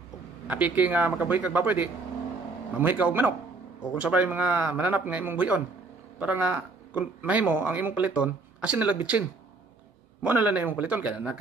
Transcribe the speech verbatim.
Api kay nga makabuhi kag baboy di mamuhi ka og manok. O kung sabay mga mananap nga imong buhion. Para nga kung mahimo ang imong paliton asin nila bitsin. Mo na lang na imong paliton kaya